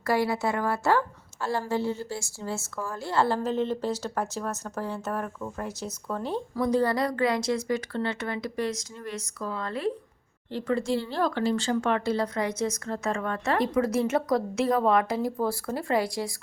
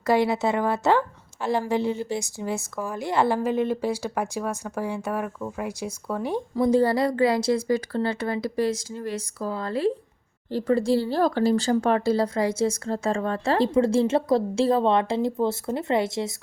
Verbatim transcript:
Cook అయిన తర్వాత అల్లం వెల్లుల్లి పేస్ట్ని వేసుకోవాలి. అల్లం వెల్లుల్లి పేస్ట్ పచ్చివాసన పోయేంత వరకు ఫ్రై చేసుకొని ముందుగానే గ్రైండ్ చేసి పెట్టుకున్నటువంటి పేస్ట్ని వేసుకోవాలి. ఇప్పుడు దీనిని ఒక నిమిషం పాటు ఇలా ఫ్రై చేసుకున్న తర్వాత ఇప్పుడు దీంట్లో కొద్దిగా వాటర్ని పోసుకొని ఫ్రై చేసుకోవాలి.